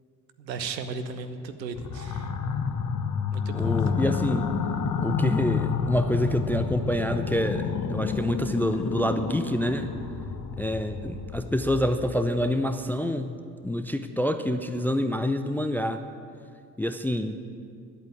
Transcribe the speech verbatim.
Da chama ali também é muito doido. Muito bom. O, e assim, o que, uma coisa que eu tenho acompanhado, que é, eu acho que é muito assim do, do lado geek, né? É, as pessoas elas estão fazendo animação no TikTok utilizando imagens do mangá. E assim,